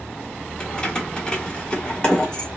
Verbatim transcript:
(no speech)